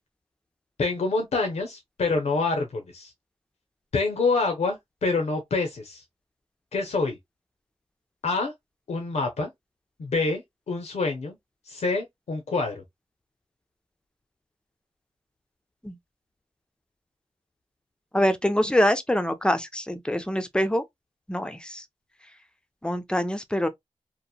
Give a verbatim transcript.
Tengo montañas, pero no árboles. Tengo agua, pero no peces. ¿Qué soy? A, un mapa. B, un sueño. C, un cuadro. A ver, tengo ciudades, pero no casas. Entonces un espejo no es. Montañas, pero